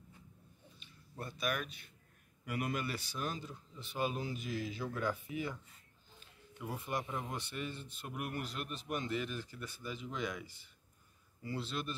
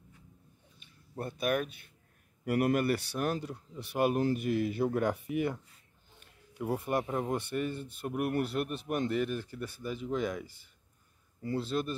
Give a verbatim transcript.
Boa tarde, meu nome é Alessandro, eu sou aluno de Geografia. Eu vou falar para vocês sobre o Museu das Bandeiras aqui da cidade de Goiás. O Museu das